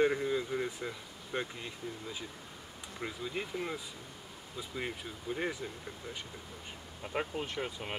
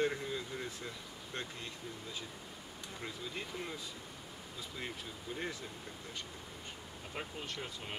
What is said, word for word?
Как говорится, так и их, значит, производительность, восприимчивость к болезням и так дальше, и так дальше. А так получается,